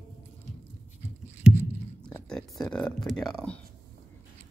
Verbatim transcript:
Got that set up for y'all.